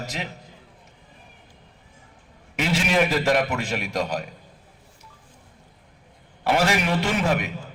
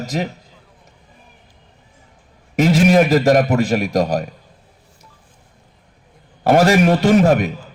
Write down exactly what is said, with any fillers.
রাজ্যে ইঞ্জিনিয়ারদের দ্বারা পরিচালিত হয়। আমাদের নতুন ভাবে